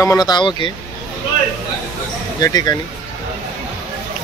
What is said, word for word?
प्रमाणात आवक आहे या ठिकाणी।